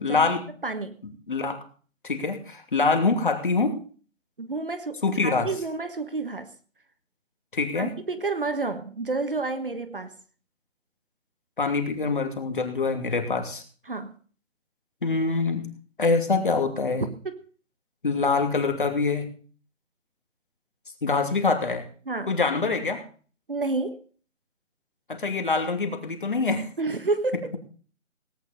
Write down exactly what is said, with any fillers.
लाल पानी। ला ठीक है, लाल हूँ खाती हूँ हूँ मैं सूखी घास। हूँ मैं सूखी घास। ठीक है, पानी पीकर मर जाऊं जल जो आए मेरे पास। पानी पीकर मर जाऊं जल जो आए मेरे पास। हाँ। हम्म ऐसा क्या होता है? लाल कलर का भी है, घास भी खाता है। हाँ। कोई जानवर है क्या? नहीं। अच्छा, ये लाल रंग की बकरी तो नहीं है?